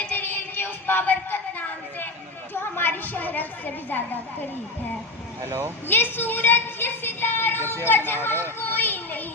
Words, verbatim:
जरीन के उस बाबरकत नाम से जो हमारी शहरत से भी ज्यादा करीब है। हेलो, ये सूरज ये सितारों का जहां कोई नहीं।